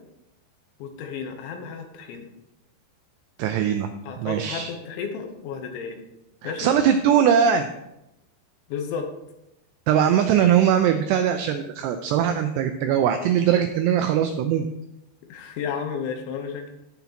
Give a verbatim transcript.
والطحينة أهم حاجة الطحينة. طحينة هتقعد لحد ماشي. الطحينة وهتدعيلي. ماشي. سلطة التونة يعني. بالظبط. طب عامة أنا هقوم أعمل البتاع ده عشان خ- بصراحة أنت أنت جوعتني لدرجة إن أنا خلاص بموت. يا عم ماشي، ما مشاكل.